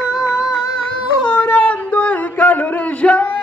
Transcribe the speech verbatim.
Orando el calor ya.